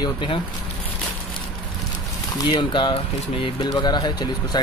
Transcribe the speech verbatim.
ये होते हैं, ये उनका इसमें ये बिल वगैरह है। चलिए इसको साइड